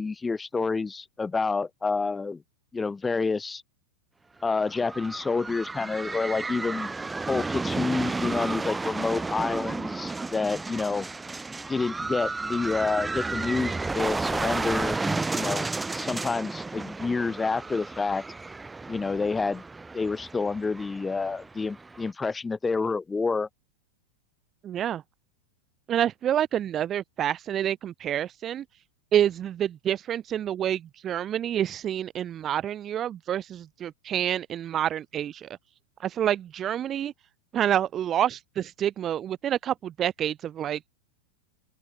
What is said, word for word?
You hear stories about, uh, you know, various uh, Japanese soldiers kind of, or like even whole platoons being on these like remote islands that, you know, didn't get the uh, get the news of the surrender. You know, sometimes like years after the fact, you know, they had they were still under the uh, the the impression that they were at war. Yeah. And I feel like another fascinating comparison is the difference in the way Germany is seen in modern Europe versus Japan in modern Asia. I feel like Germany kind of lost the stigma within a couple decades of like